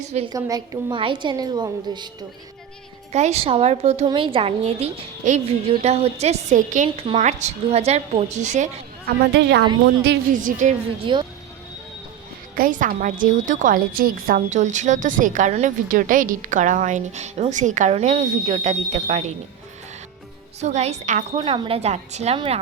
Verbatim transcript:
Welcome back to my channel বন্ধুষ্ট। Guys সবার প্রথমেই জানিয়ে দিই এই ভিডিওটা হচ্ছে সেকেন্ড মার্চ দু হাজার পঁচিশে আমাদের রাম মন্দির ভিজিটের ভিডিও। গাইস আমার যেহেতু কলেজে এক্সাম চলছিল তো সেই কারণে ভিডিওটা এডিট করা হয়নি এবং সেই কারণে আমি ভিডিওটা দিতে পারিনি। সো গাইস এখন আমরা যাচ্ছিলাম